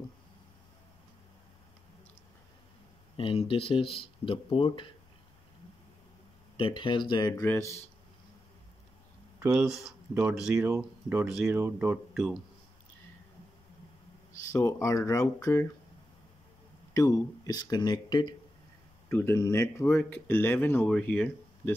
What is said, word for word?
and this is the port that has the address twelve dot zero dot zero dot two. So our router two is connected to the network eleven over here.